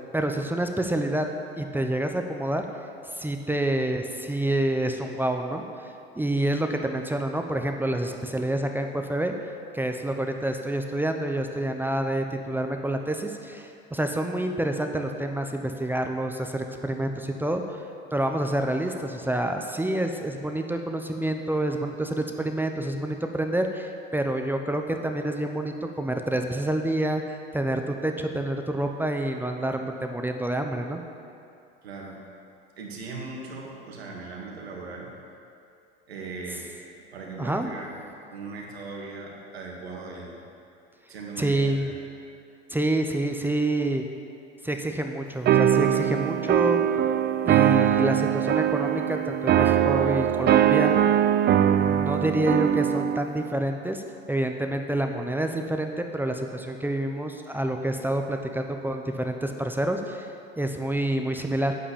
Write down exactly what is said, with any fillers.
Pero si es una especialidad y te llegas a acomodar, sí, te, sí es un wow, ¿no? Y es lo que te menciono, ¿no? Por ejemplo, las especialidades acá en U F B, que es lo que ahorita estoy estudiando, y yo estoy a nada de titularme con la tesis. O sea, son muy interesantes los temas, investigarlos, hacer experimentos y todo, pero vamos a ser realistas. O sea, sí es, es bonito el conocimiento, es bonito hacer experimentos, es bonito aprender, pero yo creo que también es bien bonito comer tres veces al día, tener tu techo, tener tu ropa y no andarte muriendo de hambre, ¿no? Claro. Exige mucho, o sea, en el ámbito laboral, eh, para que puedas Ajá. tener un estado de vida adecuado y siendo muy bueno. Sí, sí, sí, sí, sí exige mucho, o sea, sí exige mucho, y la situación económica tanto en México y Colombia, no diría yo que son tan diferentes. Evidentemente la moneda es diferente, pero la situación que vivimos, a lo que he estado platicando con diferentes parceros, es muy, muy similar.